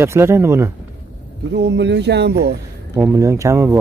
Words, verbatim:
Yapsizlar endi buni. Buni o'n million kami bor. o'n million kami bor.